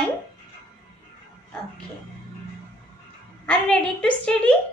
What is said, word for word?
Okay. Are you ready to study?